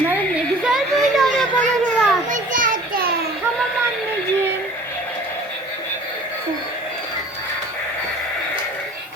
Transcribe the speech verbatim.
Bunların ne güzel böyle arabaları var. Tamam anneciğim.